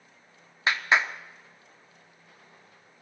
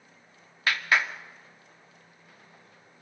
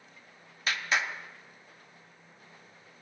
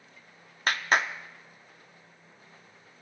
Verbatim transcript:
(no speech)